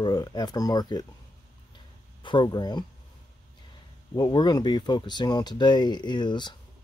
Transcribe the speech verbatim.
uh, aftermarket program. What we're going to be focusing on today is